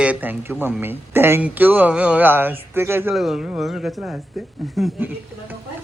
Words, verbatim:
Thank you mummy, thank you mummy. हसते कशाला mummy, mummy कशाला हसते.